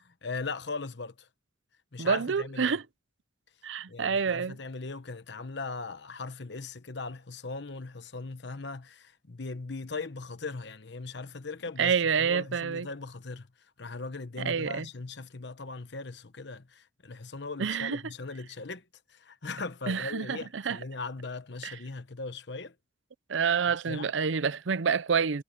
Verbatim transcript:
آه لا خالص برضو. مش برضو. عارفة تعمل ايه. يعني مش ايوه عارفة ايوه. تعمل ايه، وكانت عاملة حرف الاس كده على الحصان، والحصان فاهمة بي بيطيب بخاطرها، يعني هي مش عارفة تركب بس ايوه هو ايوه الحصان فاهمك. بيطيب بخاطرها. راح الراجل اداني بقى ايوه عشان شافني بقى طبعا فارس وكده. الحصان هو اللي اتشقلب مش انا اللي اتشقلبت. فقال لي ايه، خليني قاعد بقى اتمشى بيها كده وشوية اه، عشان وبتاع. يبقى يبقى شكلك بقى كويس